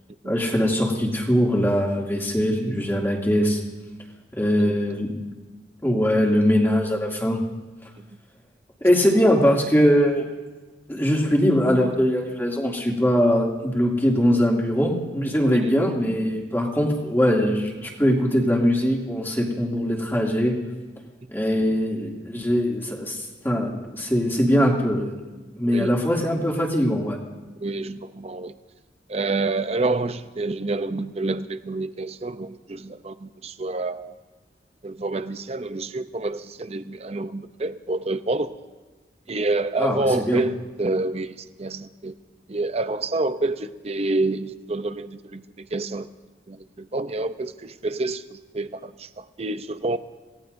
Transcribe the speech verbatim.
Ah, je fais la sortie de four, la vaisselle, je gère la caisse, euh, ouais, le ménage à la fin. Et c'est bien parce que je suis libre à l'heure de la livraison, je ne suis pas bloqué dans un bureau. Mais j'aimerais bien, mais par contre, ouais, je, je peux écouter de la musique, on sait pendant les trajets. Et j'ai, ça, ça- c'est, c'est bien un peu, mais à la Oui, fois c'est un peu fatigant, ouais. oui, je comprends, oui. Euh, alors, moi, j'étais ingénieur de, de la télécommunication, donc juste avant que je sois informaticien. Donc, je suis informaticien depuis un an à peu près, pour te répondre. Et euh, Ah, avant, c'est en bien. fait, euh, oui, c'est bien ça. En fait. Et avant ça, en fait, j'étais j'étais dans le domaine des télécommunications avec le temps. Et en fait, ce que je faisais, c'est que je, fais, je partais souvent